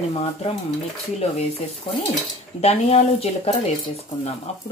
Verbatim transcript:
మాత్రం మిక్సీలో వేసేసుకొని ధనియాలు జీలకర్ర వేసేసుకుందాం. అప్పుడు